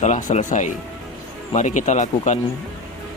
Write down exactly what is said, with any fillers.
telah selesai. Mari kita lakukan